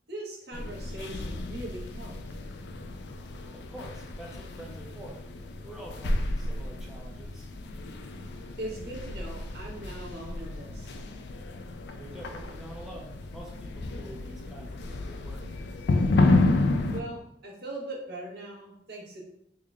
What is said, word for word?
This conversation really helped. Of course, that's what friends are for. We're all going through similar challenges. It's good to know I'm not alone in this. You're definitely not alone. Most people do these kinds of work. Well, I feel a bit better now, thanks to